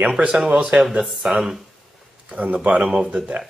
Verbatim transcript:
The Empress, and we also have the Sun on the bottom of the deck.